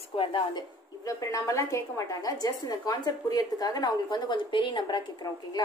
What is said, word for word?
Square தான் வந்து. இவ்வளோ பெரிய நம்பர்லாம் கேட்க மாட்டாங்க. ஜஸ்ட் இந்த கான்செப்ட் புரியறதுக்காக நான் உங்களுக்கு வந்து கொஞ்சம் பெரிய நம்பராக கேட்குறேன். ஓகேங்களா?